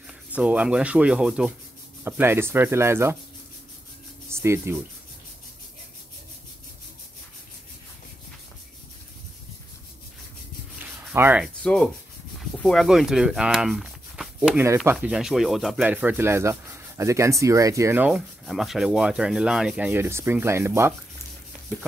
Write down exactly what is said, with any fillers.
So I'm going to show you how to apply this fertilizer. Stay tuned. Alright, so before I go into the um, opening of the package and show you how to apply the fertilizer, as you can see right here now, I'm actually watering the lawn. You can hear the sprinkler in the back.